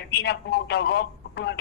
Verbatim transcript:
Pinaputol ko